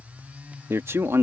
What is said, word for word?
There are two